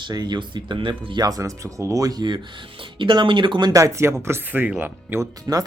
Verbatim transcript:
Її освіта не пов'язана з психологією. І дала мені рекомендації, я попросила. І от нас